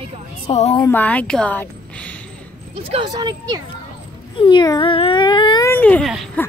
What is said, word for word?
Hey guys. Oh my god. Let's go, Sonic. Yeah. Yeah.